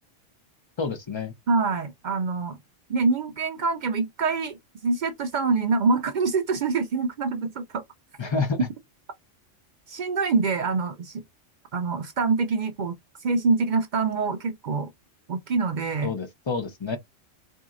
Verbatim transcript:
そうですね。はい。あの、ね、人間関係も一回リセットしたのになんかもう一回リセットしなきゃいけなくなるとちょっとしんどいんで、あの、し、あの、負担的に、こう、精神的な負担も結構大きいので、そうです。そうですね。